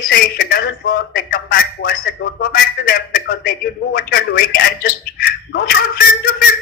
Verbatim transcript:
say if it doesn't work, they come back to us and don't go back to them because then you know what you're doing and just go from film to film.